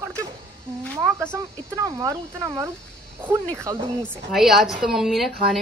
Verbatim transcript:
करके माँ कसम इतना मारू इतना मारू खून निकाल दूं मुंह से। भाई आज तो मम्मी ने खाने